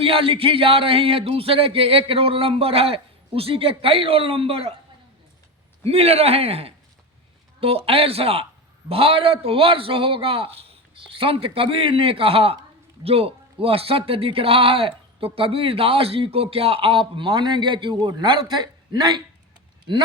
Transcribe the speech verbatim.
लिखी जा रही हैं, दूसरे के एक रोल नंबर है, उसी के कई रोल नंबर मिल रहे हैं। तो ऐसा भारतवर्ष होगा, संत कबीर ने कहा, जो वह सत्य दिख रहा है। तो कबीर दास जी को क्या आप मानेंगे कि वो नर थे? नहीं,